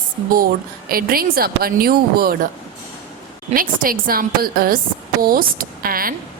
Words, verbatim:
board. It brings up a new word. Next example is post and